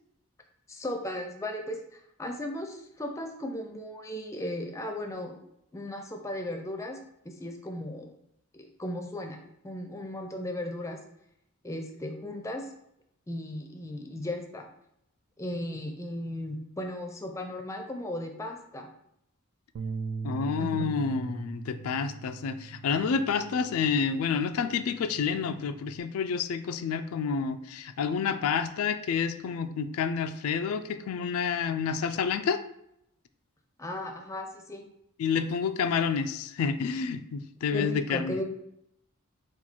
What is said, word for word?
Sopas, vale, pues hacemos sopas como muy, eh, ah, bueno, una sopa de verduras, que sí es como, eh, como suena, un, un montón de verduras, este, juntas y, y- y ya está. Eh, y bueno, sopa normal como de pasta. Oh, de pastas. eh. Hablando de pastas, eh, bueno, no es tan típico chileno, pero por ejemplo yo sé cocinar como alguna pasta que es como con carne Alfredo, que es como una, una salsa blanca, Ah, ajá, sí, sí, y le pongo camarones de qué vez de rico, qué carne.